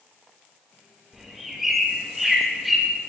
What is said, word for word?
(no speech)